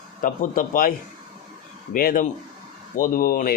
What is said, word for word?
தப்பு தப்பாய் வேதம் ஓதுபவனை